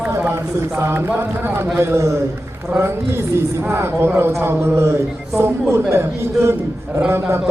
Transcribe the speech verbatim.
รัฐบาลสื่อสารวัฒนธรรมไทยเลยครั้งที่สี่สิบห้าของเราชาวเมืองเลยสมบูรณ์แบบยิ่งขึ้นลำดับ